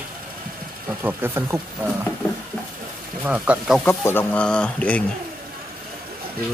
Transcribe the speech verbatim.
thuộc cái phân khúc uh, cũng là cận cao cấp của dòng uh, địa hình.